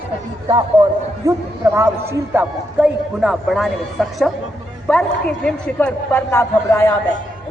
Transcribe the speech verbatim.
सटीकता और युद्ध प्रभावशीलता को कई गुना बढ़ाने में सक्षम। बर्फ के हिम शिखर पर ना घबराया मैं,